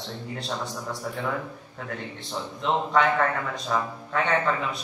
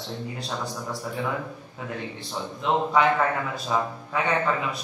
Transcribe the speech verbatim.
So, hindi na siya basta-basta gano'n kadali i-resolve. Though, kaya-kaya naman na siya, kaya-kaya pa rin naman siya